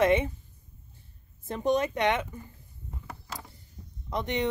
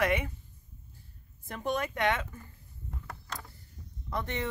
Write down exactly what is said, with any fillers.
Simple like that. I'll do